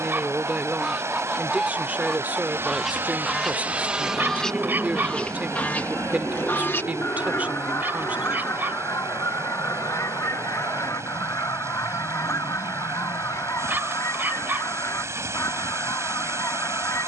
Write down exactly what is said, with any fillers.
nearly all day long in ditching shallow soil by extreme crossings and continual irritable attempt to get petticoats even touching the unconscious victim.